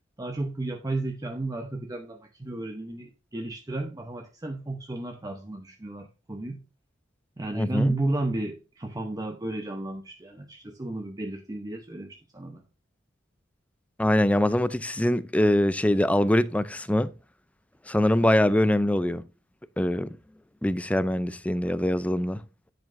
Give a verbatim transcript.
Daha çok bu yapay zekanın arka planda makine öğrenimini geliştiren matematiksel fonksiyonlar tarzında düşünüyorlar konuyu. Hı Yani hı. ben buradan bir kafamda böyle canlanmıştı yani açıkçası. Bunu bir belirteyim diye söylemiştim sana da. Aynen ya, matematik sizin e, şeyde algoritma kısmı sanırım bayağı bir önemli oluyor. E, bilgisayar mühendisliğinde ya da yazılımda.